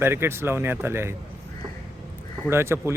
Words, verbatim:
Barricades लावण्यात आले आहेत. कुडाळच्या पोलीस